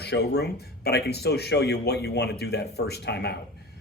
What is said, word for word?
showroom, but I can still show you what you want to do that first time out.